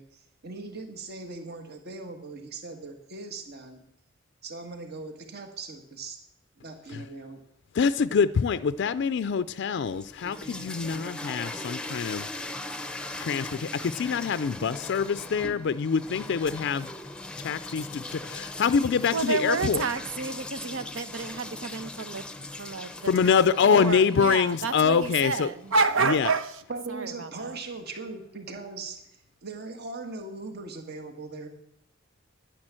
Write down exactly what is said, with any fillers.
And he didn't say they weren't available, he said there is none. So I'm gonna go with the cab service not being available. That's a good point. With that many hotels, how could you not have some kind of transportation? I could see not having bus service there, but you would think they would have taxis to. to how do people get back well, to the airport? There were taxis because it had, but it had to come in from the, from, a, from another. Oh, a neighboring. Yeah, oh, okay, so yeah. But Sorry there's about a partial that. truth because there are no Ubers available there.